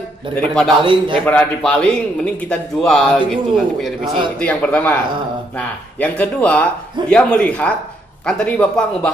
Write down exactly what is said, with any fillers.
daripada dipaling, daripada ya. dipaling mending kita jual nanti gitu dulu. Nanti punya divisi. Uh, itu yang pertama. Uh, nah, yang kedua dia melihat kan tadi Bapak ngebahas